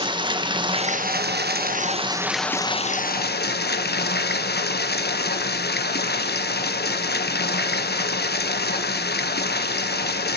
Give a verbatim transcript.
(no speech)